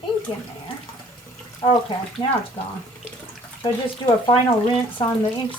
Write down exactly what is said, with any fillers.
ink in there. Okay, now it's gone. So just do a final rinse on the ink